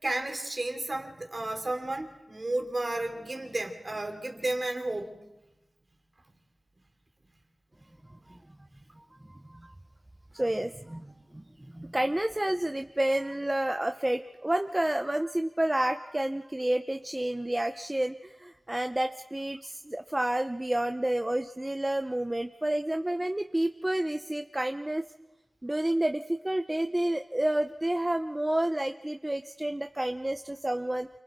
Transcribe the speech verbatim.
can exchange some uh, someone mood or give them uh, give them an hope. So yes, kindness has ripple uh, effect. One ca- one simple act can create a chain reaction, and that speeds far beyond the original moment. For example, when the people receive kindness during the difficult day, they uh, they have more likely to extend the kindness to someone